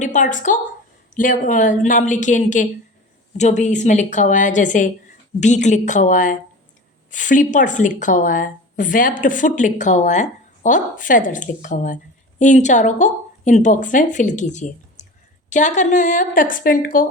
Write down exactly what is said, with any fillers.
Parts को नाम लिखिए इनके, जो भी इसमें लिखा हुआ है, जैसे बीक लिखा हुआ है, फ्लिपर्स लिखा हुआ है, वेब्ड फुट लिखा हुआ है और फेदर्स लिखा हुआ है। इन चारों को इन बॉक्स में फिल कीजिए। क्या करना है अब टक्स पेंट को